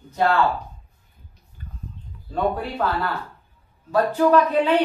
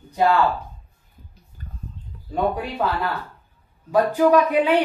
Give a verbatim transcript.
जाओ, नौकरी पाना। बच्चों का खेल नहीं